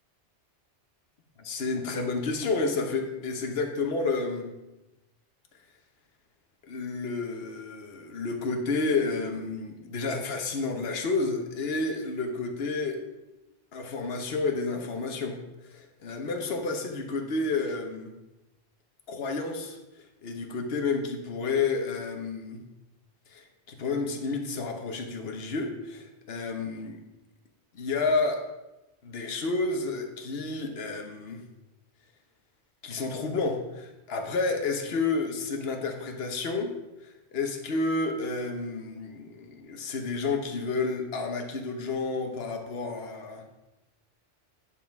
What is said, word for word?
C'est une très bonne question et ça fait et c'est exactement le, le, le côté euh, déjà fascinant de la chose et le côté information et désinformation. Euh, même sans passer du côté euh, croyance et du côté même qui pourrait euh, qui pourrait même limite se rapprocher du religieux, euh, il y a des choses qui euh, qui sont troublants. Après, est-ce que c'est de l'interprétation? Est-ce que euh, c'est des gens qui veulent arnaquer d'autres gens par rapport à...